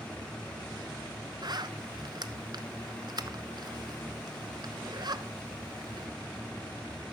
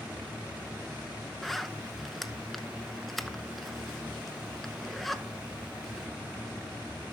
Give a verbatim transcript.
(no speech)